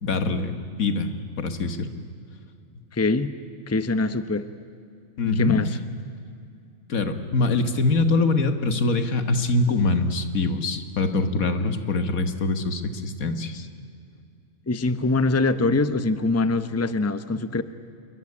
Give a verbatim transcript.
darle vida, por así decirlo. Ok, ok, suena súper. ¿Qué Ujú. más? Claro, ma- él extermina a toda la humanidad, pero solo deja a cinco humanos vivos para torturarlos por el resto de sus existencias. ¿Y cinco humanos aleatorios o cinco humanos relacionados con su creación?